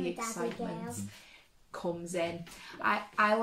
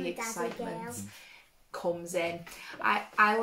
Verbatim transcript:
the excitement comes in. I, I